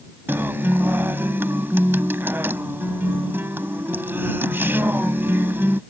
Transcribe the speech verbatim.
(no speech)